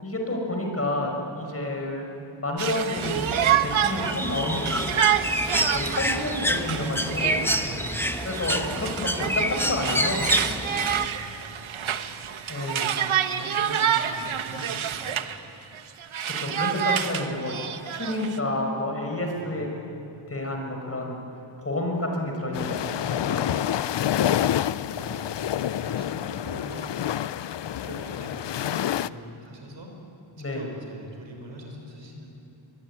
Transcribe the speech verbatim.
이게 또 보니까 이제 만들어진 제품이 좀 나오니까 팬케이크 제품 이런 거 있거든요. 그래서 그렇게 막 단단한 건 아니에요. 그쵸. 그래서 그러면 뭐 튜닝사, 뭐 에이에스에 대한 뭐 그런 보험 같은 게 들어있는 거 같아요. 네.